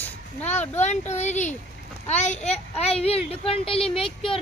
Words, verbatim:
Now don't worry. I I will definitely make your